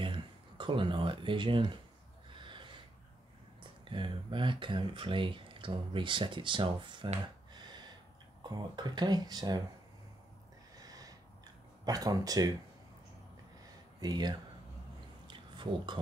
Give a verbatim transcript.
Colour night vision. Go back, hopefully it'll reset itself uh, quite quickly. So back onto the uh, full colour.